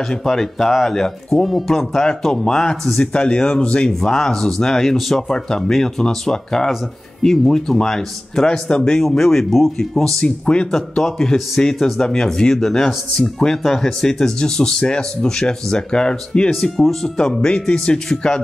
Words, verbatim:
viagem para a Itália, como plantar tomates italianos em vasos, né, aí no seu apartamento, na sua casa e muito mais. Traz também o meu e-book com cinquenta top receitas da minha vida, né, cinquenta receitas de sucesso do chefe Zé Carlos, e esse curso também tem certificado